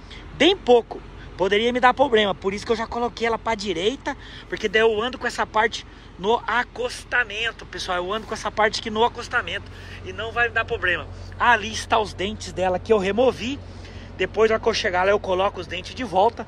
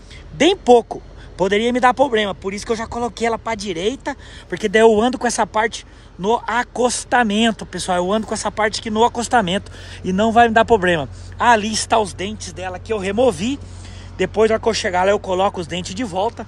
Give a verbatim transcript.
bem pouco. Poderia me dar problema, por isso que eu já coloquei ela pra direita, porque daí eu ando com essa parte no acostamento, pessoal. Eu ando com essa parte aqui no acostamento e não vai me dar problema. Ali está os dentes dela que eu removi. Depois, na hora que eu chegar lá, eu coloco os dentes de volta.